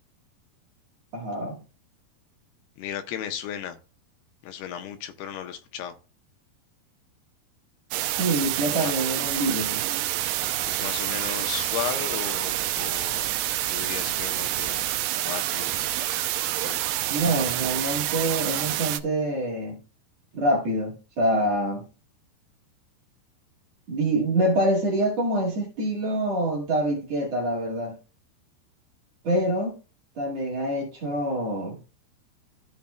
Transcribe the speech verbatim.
Ajá. Mira que me suena, me suena mucho, pero no lo he escuchado. Sí, plátano maduro. ¿Es más o menos suave o, o tú dirías que es más bien ácido, No, realmente es bastante rápido. O sea, di- me parecería como ese estilo David Guetta, la verdad. Pero también ha hecho